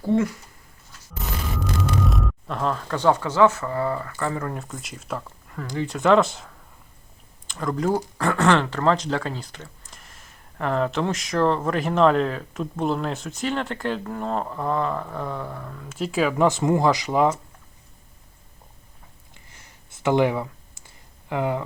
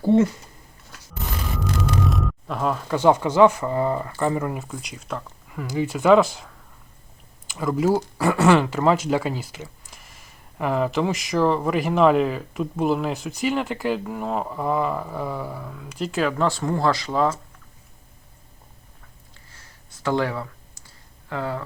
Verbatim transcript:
Ку. Ага, казав, казав, а камеру не включив. Так, дивіться, зараз роблю тримач для каністри. Е, тому що в оригіналі тут було не суцільне таке дно, а е, тільки одна смуга йшла сталева. Е,